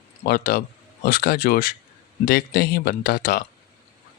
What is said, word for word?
और तब उसका जोश देखते ही बनता था।